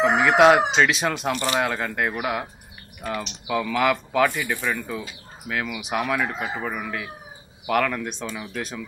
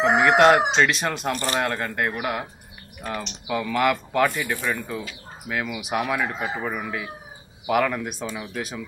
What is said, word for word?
మిగతా ట్రెడిషనల్ సాంప్రదాయాల కంటే కూడా మా పార్టీ డిఫరెంట్, మేము సామాన్యుడు కట్టుబడి ఉండి పాలన అందిస్తామనే ఉద్దేశంతో